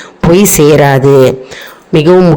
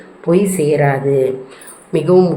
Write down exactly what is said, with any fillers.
போய் சேராது. மிகவும்